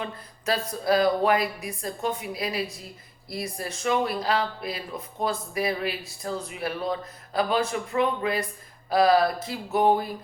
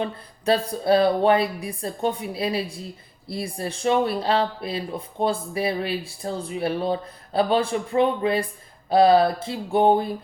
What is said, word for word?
That's uh, why this uh, coffin energy is uh, showing up, and of course their rage tells you a lot about your progress. Uh, keep going.